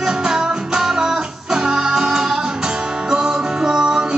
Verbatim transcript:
(no speech)